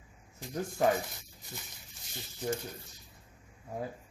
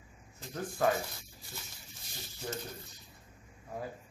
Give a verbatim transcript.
So this side is, is dirty. Alright.